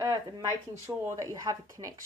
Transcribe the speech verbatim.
earth and making sure that you have a connection